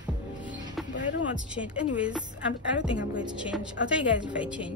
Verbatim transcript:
but I don't want to change anyways. I'm, I don't think I'm going to change. I'll tell you guys if I change.